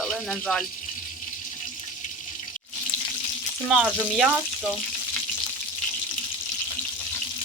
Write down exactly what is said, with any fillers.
але, на жаль. Смажу м'ясо.